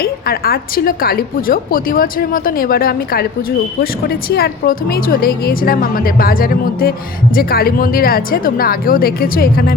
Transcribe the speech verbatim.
আর আজ ছিল কালী পুজো। প্রতি বছরের মতন এবারও আমি কালী পুজোর উপোস করেছি। আর প্রথমেই চলে গিয়েছিলাম আমাদের বাজারের মধ্যে যে কালী মন্দির আছে, তোমরা আগেও দেখেছো। এখানে